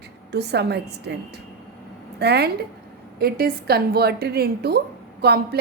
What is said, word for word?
to some extent, and it is converted into complex